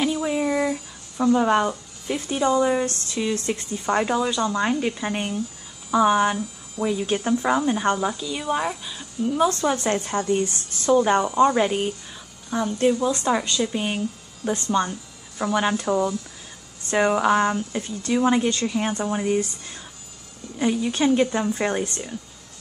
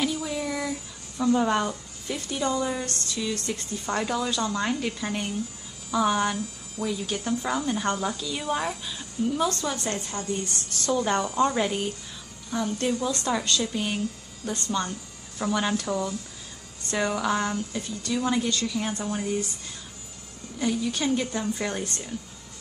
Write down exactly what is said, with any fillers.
anywhere from about fifty dollars to sixty-five dollars online, depending on where you get them from and how lucky you are. Most websites have these sold out already. Um, they will start shipping this month, from what I'm told. So um, if you do want to get your hands on one of these, uh, you can get them fairly soon.